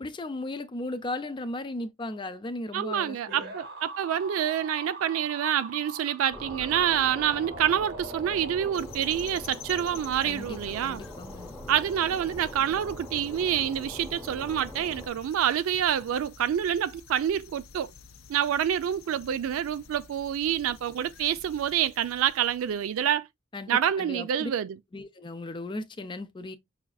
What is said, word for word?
பிடிச்ச முயலுக்கு மூணு காலுன்ற மாரி நிப்பாங்க. அதுதான் நீங்க ரொம்ப அழகா ஆமாங்க. அப்ப சொல்றீங்க. அப்ப வந்து நான் என்ன பண்ணிருவேன் அப்படின்னு சொல்லி பார்த்தீங்கன்னா, நான் வந்து கணவர்ட்ட சொன்னா இதுவே ஒரு பெரிய சச்சரவா மாறிடும் கண்டிப்பா, இல்லையா? கண்டிப்பாங்க. அதனால வந்து நான் கணவர்கிட்டயுமே இந்த விஷயத்த சொல்ல மாட்டேன். எனக்கு ரொம்ப அழுகையா வரும். கண்ணுலேருந்து அப்படியே கண்ணீர் கொட்டும். நான் உடனே ரூம்குள்ள போயிடுவேன். ரூம்குள்ள போயி நான் இப்ப உங்க கூட பேசும்போதே என் கண்ணெல்லாம் கலங்குது. இதெல்லாம் கண்டிப்பா, நடந்த கண்டிப்பா. நிகழ்வு புரியுது, அது. புரியுதுங்க. உங்களோட உணர்ச்சி என்னன்னு புரியுது.